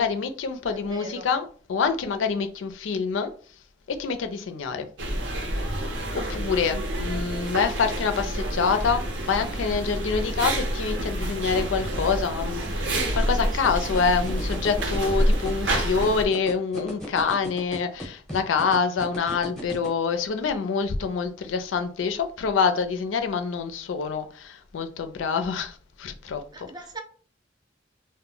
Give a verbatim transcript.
magari metti un po' di musica o anche magari metti un film e ti metti a disegnare. Oppure mm, vai a farti una passeggiata, vai anche nel giardino di casa e ti metti a disegnare qualcosa, qualcosa a caso, eh, un soggetto tipo un fiore, un, un cane, la casa, un albero. Secondo me è molto molto rilassante. Ci ho provato a disegnare ma non sono molto brava, purtroppo.